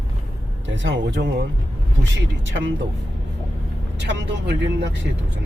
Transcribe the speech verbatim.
대상 오 종은 부시리, 참돔 참돔 흘린 낚시에 도전